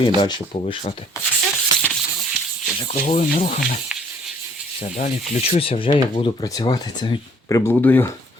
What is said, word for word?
І далі повишати. За круговими рухами. Все, далі включуся вже, як буду працювати цією приблудою.